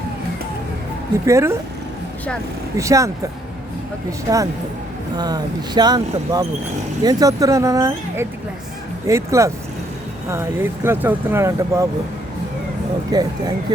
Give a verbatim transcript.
నీ పేరు? ఇషాంత్. ఇషాంత్ ఇషాంత్ బాబు ఏం చదువుతున్నా నాన్న? Eighth class. Eighth class eighth class చదువుతున్నాడంట Babu. Okay, thank you.